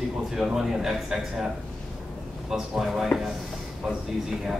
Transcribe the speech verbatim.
equal to, I'm going to hand x, x hat plus y, y hat plus dz hat